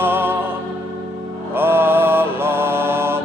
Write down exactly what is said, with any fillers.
Allah